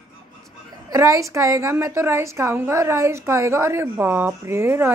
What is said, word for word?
Rice खाएगा, मैं तो राइस खाऊंगा, राइस खाएगा। अरे बाप रे।